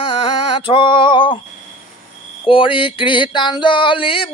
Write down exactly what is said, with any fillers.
কৰি কৃতাঞ্জলি